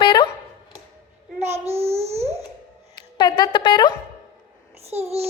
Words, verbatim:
పేరు పెద్దత్త పేరు